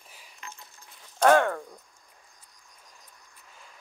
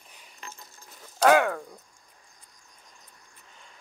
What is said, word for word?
Oh.